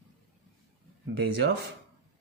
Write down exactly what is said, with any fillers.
base of